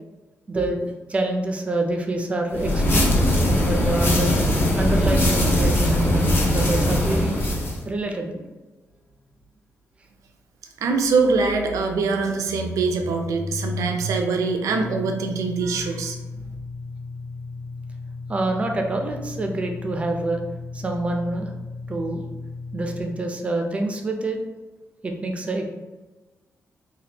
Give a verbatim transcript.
The challenges uh, they face are extreme, but the under- underlying struggles are very relatable. I'm so glad uh, we are on the same page about it. Sometimes I worry I'm overthinking these shows. Uh, not at all. It's uh, great to have uh, someone to distinguish uh, things with it. It makes uh,